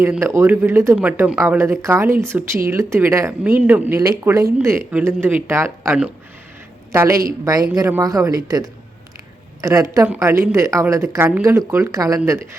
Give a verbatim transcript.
இருந்த ஒரு விழுது மட்டும் அவளது காலில் சுற்றி இழுத்துவிட மீண்டும் நிலை குலைந்து விழுந்து விட்டாள் அனு. தலை பயங்கரமாக வலித்தது. இரத்தம் அழிந்து அவளது கண்களுக்குள் கலந்தது.